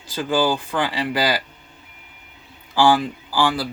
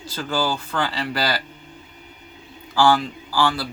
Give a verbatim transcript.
to go front and back on on the